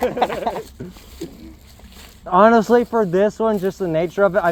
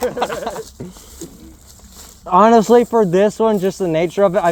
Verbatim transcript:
Honestly, for this one, just the nature of it, I